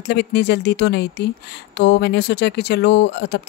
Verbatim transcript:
मतलब इतनी जल्दी तो नहीं थी, तो मैंने सोचा कि चलो तब